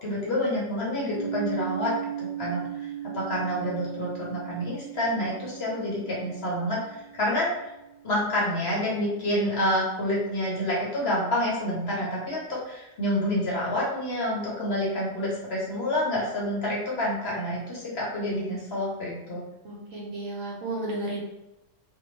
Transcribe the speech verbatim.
tiba-tiba banyak banget nih gitu kan jerawat gitu kan. Nah, apa karena udah berturut-turut makan mie instan? Nah itu sih aku jadi kayak nyesal banget karena makannya dan bikin, eee, kulitnya jelek itu gampang ya sebentar ya, tapi untuk nyembuhin jerawatnya, untuk kembalikan kulit seperti semula nggak sebentar itu kan Kak. Nah itu sih Kak aku jadi nyesel waktu itu. Oke oke, wah aku ngedengerin